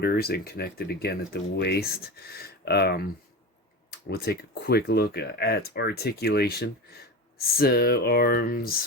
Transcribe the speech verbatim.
and connected again at the waist. Um, we'll take a quick look at articulation. So arms